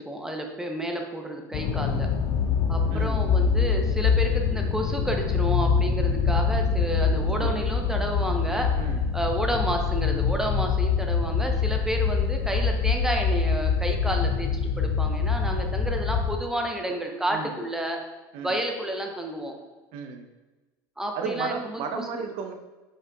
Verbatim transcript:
இருக்கும். அதில பெ மேல போடுறது கை, கால்ல. அப்புறம் ம். வந்து சில பேருக்கு இந்த கொசு கடிச்சிரும் அப்படிங்கிறதுக்காக சி அந்த ஓடோனிலும் தடவுவாங்க. ம். அ ஓடோமாஸுங்கிறது. ஓடோமாஸையும் தடவுவாங்க. சில பேர் வந்து கையில தேங்காய் எண்ணெய கை, கால்ல தேய்ச்சுட்டு படுப்பாங்க. ஏன்னா, நாங்க தங்குறதெல்லாம் பொதுவான இடங்கள். ம். காட்டுக்குள்ள, ம். வயலுக்குள்ளலாம் தங்குவோம். ம். அது அப்படிலாம் மடம் இருக்கும்போது மடம் கொசு மாரி இருக்கவங்க